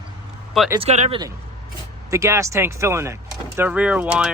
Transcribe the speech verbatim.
But it's got everything. The gas tank filling neck, the rear wire.